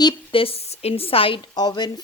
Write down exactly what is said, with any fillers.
keep this inside oven